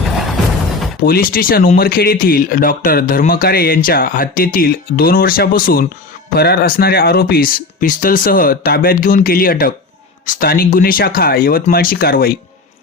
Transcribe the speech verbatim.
Police station Umarkhed येथील doctor धर्मकारे यांच्या हत्येतील दोन वर्षापासून फरार असणाऱ्या आरोपीस पिस्तलसह ताब्यात घेऊन केली अटक. स्थानिक गुन्हे शाखा यवतमाळची कारवाई.